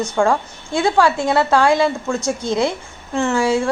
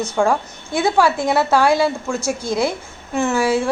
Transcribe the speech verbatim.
Use படம். இது பார்த்தீங்கன்னா தாய்லாந்து புளிச்சக்கீரை. இது